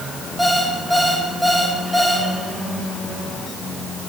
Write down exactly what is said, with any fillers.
(no speech)